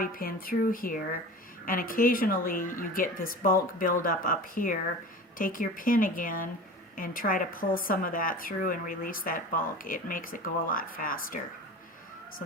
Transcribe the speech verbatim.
pin through here, and occasionally you get this bulk buildup up here. Take your pin again and try to pull some of that through and release that bulk. It makes it go a lot faster.